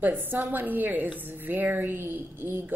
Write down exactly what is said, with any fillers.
But someone here is very ego